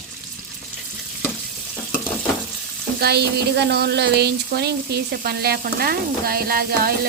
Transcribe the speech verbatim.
ఇంకా ఈ విడిగా నూనెలో వేయించుకొని ఇంక తీసే పని లేకుండా ఇంకా ఇలాగే ఆయిల్